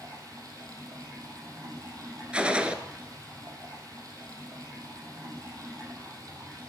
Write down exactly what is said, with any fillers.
(no speech)